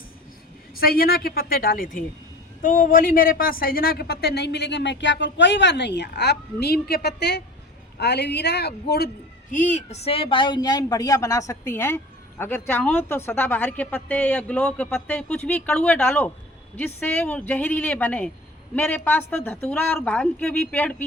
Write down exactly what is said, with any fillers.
सैजना के पत्ते डाले थे। तो वो बोली मेरे पास सैजना के पत्ते नहीं मिलेंगे, मैं क्या करूँ। कोई बात नहीं है, आप नीम के पत्ते, एलोवेरा, गुड़ ही से बायो एंजाइम बढ़िया बना सकती हैं। अगर चाहो तो सदाबहार के पत्ते या ग्लो के पत्ते, कुछ भी कड़ुए डालो जिससे वो जहरीले बने। मेरे पास तो धतूरा और भांग के भी पेड़